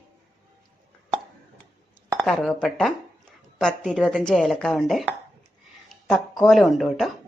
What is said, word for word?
കറുവപ്പട്ട, പത്തിരുപത്തഞ്ച് ഏലക്ക ഉണ്ട്, തക്കോലം ഉണ്ട് കേട്ടോ.